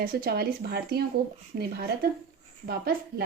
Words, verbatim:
छः सौ चवालीस भारतीयों को अपने भारत वापस ला